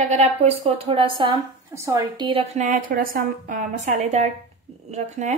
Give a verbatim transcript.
अगर आपको इसको थोड़ा सा सॉल्टी रखना है, थोड़ा सा मसालेदार रखना है